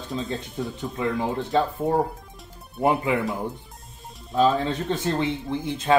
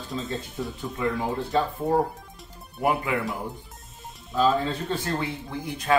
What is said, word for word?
It's going to get you to the two-player mode. It's got four one-player modes. Uh, and as you can see, we, we each have